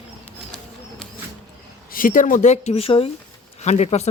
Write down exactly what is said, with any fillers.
শীতের মধ্যে একটি বিষয় হান্ড্রেড পার্সেন্ট